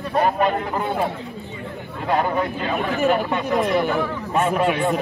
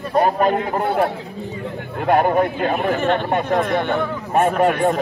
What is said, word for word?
Mau paling berulang. Tidak harus